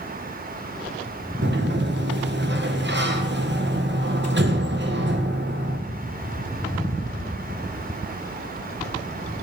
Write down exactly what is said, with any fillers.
(no speech)